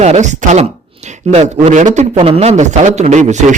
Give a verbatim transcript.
స్థలం. இந்த ஒரு இடத்துக்கு போனோம்னா அந்த ஸ்தலத்தினுடைய விசேஷம்